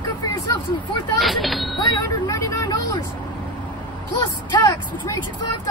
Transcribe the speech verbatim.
Pick up for yourselves in four thousand nine hundred ninety-nine dollars plus tax, which makes it five thousand dollars.